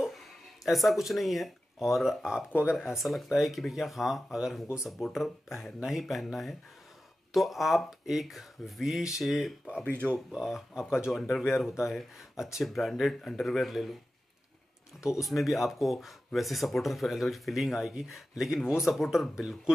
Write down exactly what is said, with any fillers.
ऐसा कुछ नहीं है। और आपको अगर ऐसा लगता है कि भैया हाँ अगर हमको सपोर्टर पहनना ही पहनना है तो आप एक वी शेप, अभी जो आपका जो अंडरवेयर होता है अच्छे ब्रांडेड अंडरवेयर ले लो, तो उसमें भी आपको वैसे सपोर्टर फीलिंग आएगी, लेकिन वो सपोर्टर बिल्कुल